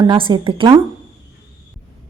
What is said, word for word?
ஒன்றா சேர்த்துக்கலாம்.